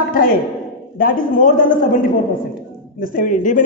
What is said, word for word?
है, that is more than the seventy-four percent. The